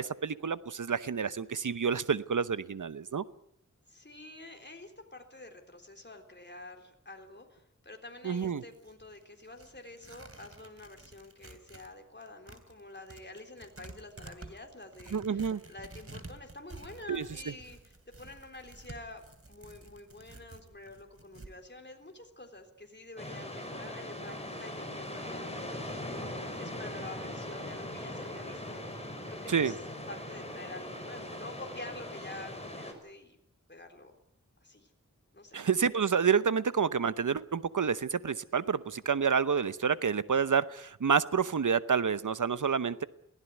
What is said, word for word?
esa película, pues es la generación que sí vio las películas originales, ¿no? Sí, hay esta parte de retroceso al crear algo, pero también hay uh-huh. este punto de que si vas a hacer eso, hazlo en una versión que sea adecuada, ¿no? Como la de Alicia en el País de las Maravillas, la de, uh-huh. la de Tim Burton, está muy buena. Sí, sí, sí. Y te ponen una Alicia muy, muy buena, un superhéroe loco con motivaciones, muchas cosas que sí deberían estar en el Frankenstein y es una nueva versión de lo que ya se había visto. Sí. Es parte de traer algo nuevo, no copiar lo que ya copiaste y pegarlo así, no sé. Sí, pues o sea, directamente como que mantener un poco la esencia principal, pero pues sí cambiar algo de la historia que le puedas dar más profundidad tal vez, ¿no? O sea, no solamente